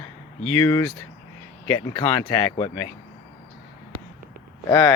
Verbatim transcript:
used, get in contact with me. All right.